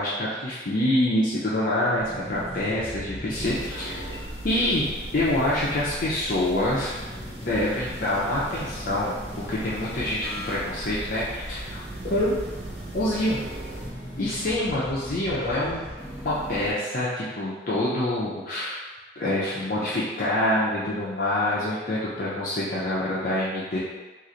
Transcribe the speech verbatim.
bastante de fitness e tudo mais, comprar peças de P C. E eu acho que as pessoas devem dar uma atenção, porque tem muita gente com preconceito, né? Com o Xeon. E sim, mano, o Xeon é uma peça, tipo, todo é, modificada e tudo mais. Eu entendo o preconceito da galera da A M D